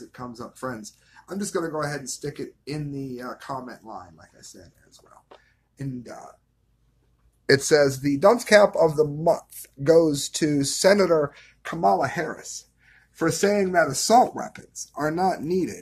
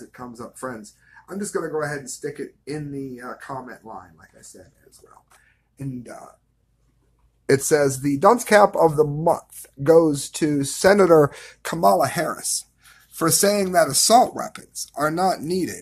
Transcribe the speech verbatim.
it comes up friends. I'm just going to go ahead and stick it in the uh, comment line, like I said, as well. And uh, it says, the dunce cap of the month goes to Senator Kamala Harris for saying that assault weapons are not needed